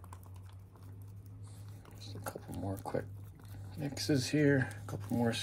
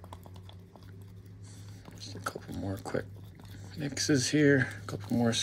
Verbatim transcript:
Just a couple more quick mixes here, a couple more